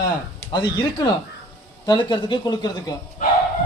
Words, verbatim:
அது இருக்கணும், தழுக்கிறதுக்கு குளிக்கிறதுக்கும்.